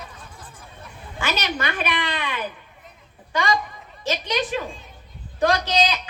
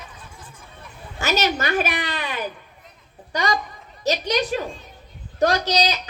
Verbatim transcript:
અને મહારાજ તપ એટલે શું? તો કે